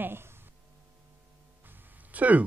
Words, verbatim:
two